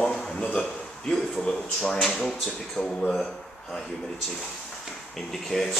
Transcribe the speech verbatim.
Another beautiful little triangle, typical uh, high humidity indicator.